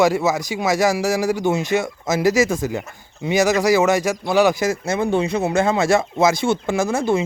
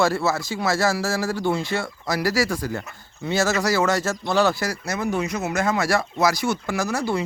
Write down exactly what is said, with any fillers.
वार्षिक माझ्या अंदाजाने तरी दोनशे अंडे देत असेल. मी आता कसं एवढा ह्याच्यात मला लक्षात नाही, पण दोनशे कोंबड्या हा माझ्या वार्षिक उत्पन्नातून आहे. दोनशे